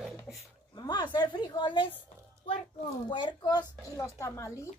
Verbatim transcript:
Vamos a hacer frijoles. Puercos. Puercos y los tamalitos.